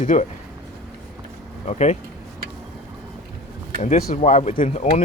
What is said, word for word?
to do it. Okay? And this is why within only